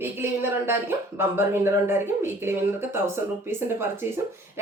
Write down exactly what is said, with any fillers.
Weekly winner ഉണ്ടായിരിക്കും, bumper winner ഉണ്ടായിരിക്കും. Weekly വിന്നർക്ക് thousand റുപ്പീസിൻ്റെ പർച്ചേസും